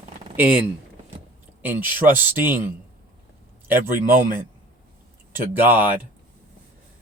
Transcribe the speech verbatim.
in entrusting every moment to God